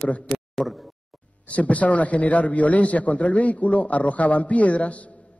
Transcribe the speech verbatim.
exterior. Se empezaron a generar violencias contra el vehículo, arrojaban piedras.